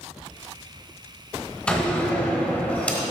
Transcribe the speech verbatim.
(no speech)